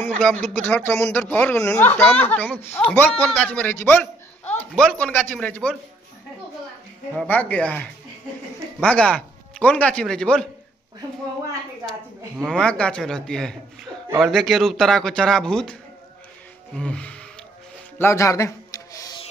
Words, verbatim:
दुर्गुधार समुद्र पार बोल कौन गाछी में रही बोल बोल कौन गाछी में रही बोल हाँ भाग गया भागा कौन गाछी में रही बोल महुआ गाछ में रहती है। और देखिए रूपतरा को चढ़ा भूत लाओ झाड़ दे।